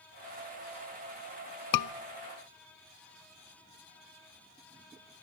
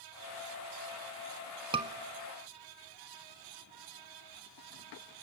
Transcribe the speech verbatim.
(no speech)